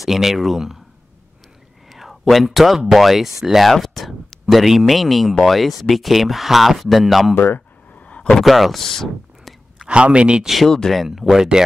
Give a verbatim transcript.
in a room. When twelve boys left, the remaining boys became half the number of girls. How many children were there?